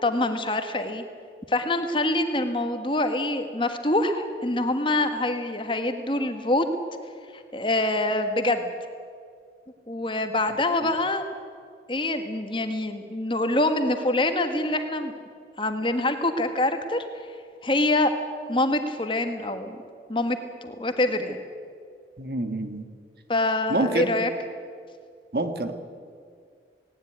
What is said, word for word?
طب ما مش عارفة إيه، فإحنا نخلّي إن الموضوع إيه، مفتوح إن هُم هي هيدّوا الvote آآ بجد، وبعدها بقى إيه، يعني نقول لهم إن فُلانة دي اللي إحنا م عاملينها لكم كcharacter هي مامة فُلان أو مامة whatever يعني. إمم، إمم. فإيه ممكن، رأيك؟ ممكن.